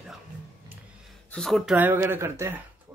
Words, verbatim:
तो उसको ट्राई वगैरह करते हैं।